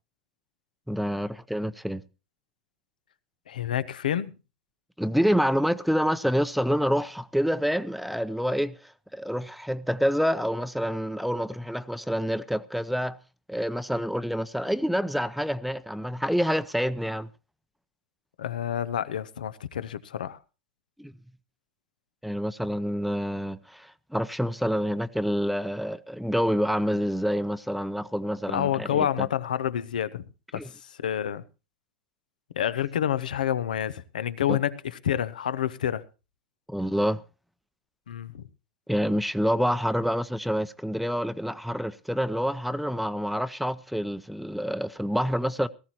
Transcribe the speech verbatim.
ده رحت هناك فين؟ هناك فين؟ اديني معلومات كده مثلا يوصل اللي انا اروح كده فاهم اللي هو ايه. روح حتة كذا او مثلا اول ما تروح هناك مثلا نركب كذا. إيه مثلا قول لي مثلا اي نبذة عن حاجة هناك عامة اي حاجة تساعدني يا عم. آه لا يا اسطى، ما افتكرش بصراحة. يعني مثلا آه، معرفش مثلا هناك ال- الجو بيبقى عامل ازاي مثلا اخد لا، مثلا هو الجو عامة حته. حر بزيادة، بس آه يعني غير كده ما فيش حاجة مميزة، يعني الجو هناك افترا حر افترا. والله. مم. يعني مش اللي هو بقى حر بقى مثلا شبه اسكندريه بقى ولا كده، لا حر افترا اللي هو حر ما ما اعرفش اقعد في ال... في ال... في البحر مثلا.